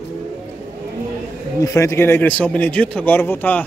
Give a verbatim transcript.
Em frente aqui na igreja São Benedito. Agora eu vou estar